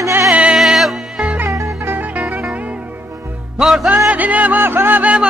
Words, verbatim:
Ortada dine marhana ve